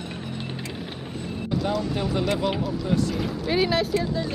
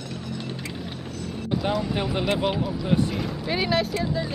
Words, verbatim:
Down till the level of the sea. Very nice shelter.